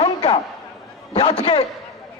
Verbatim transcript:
যে আজকে